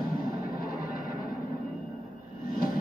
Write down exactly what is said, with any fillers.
(no speech)